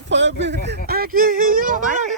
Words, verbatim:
Abi, I can hear you.